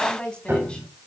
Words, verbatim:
one by stitch,